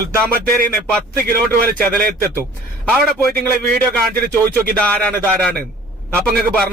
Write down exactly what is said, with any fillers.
സുൽത്താൻ ബത്തേരിന്ന് പത്ത് കിലോമീറ്റർ വരെ ചെതലത്തെത്തും. അവിടെ പോയിട്ട് നിങ്ങളെ വീഡിയോ കാണിച്ചിട്ട് ചോദിച്ചു നോക്കി ഇതാരാണ് ഇതാരാണ് അപ്പൊ നിങ്ങൾക്ക് പറഞ്ഞു